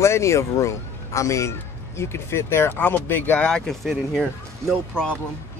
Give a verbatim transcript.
plenty of room. I mean, you can fit there. I'm a big guy. I can fit in here. No problem.